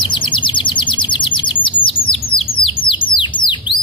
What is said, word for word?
(no speech)